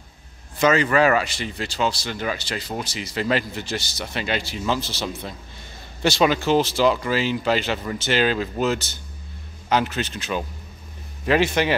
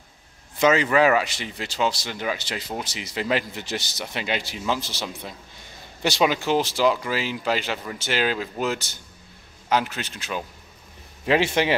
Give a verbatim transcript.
Very rare actually, the twelve cylinder X J forties. They made them for just, I think, eighteen months or something. This one, of course, dark green, beige leather interior with wood and cruise control. The only thing